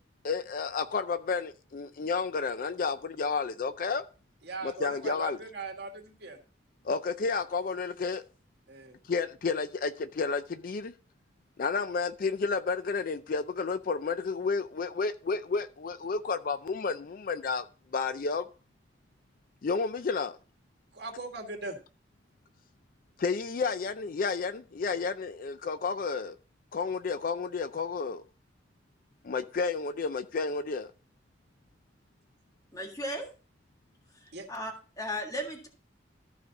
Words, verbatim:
akor ba ben nyongre ngan ja ku jawali do ke ma tiang jawali okay ke akobo le ke tiel tiel a tiel a dir nana man tin kila ber gre din pia bu ko loy por med ke we we we we we we kor ba mumman mumman da bario yongo mikila ako ka gede te ya yan ya yan ya yan ko ko ko ngode ko ngode ko ma chwe ngode ma chwe ngode ma chwe uh let me